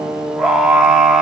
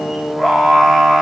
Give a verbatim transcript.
(no speech)